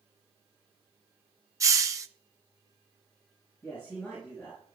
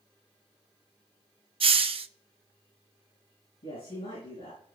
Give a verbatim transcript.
Yes, he might do that.